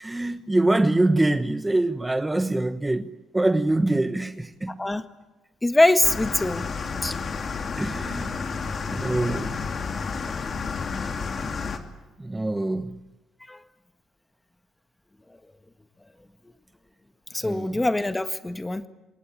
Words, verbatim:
You, what do you gain? You say, I lost your gain. What do you gain? Uh, it's very sweet. Oh. No, no. So, do you have any other food you want?